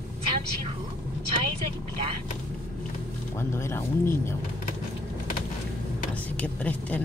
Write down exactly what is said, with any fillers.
잠시 후 좌회전입니다. Cuando era un niño. Así que presten